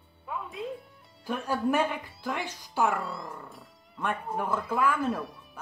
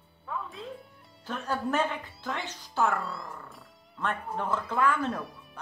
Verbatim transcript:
Van wie? Het merk Tristar. Maar de reclame ook.